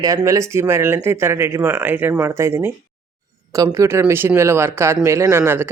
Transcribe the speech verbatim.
ಆದಮೇಲೆ steam oil ಅಂತ ಈ ಥರ ರೆಡಿ ಮಾ ಐಟನ್ ಮಾಡ್ತಾಯಿದ್ದೀನಿ. ಕಂಪ್ಯೂಟರ್ ಮಿಷಿನ್ ಮೇಲೆ ವರ್ಕ್ ಆದಮೇಲೆ ನಾನು ಅದಕ್ಕೆ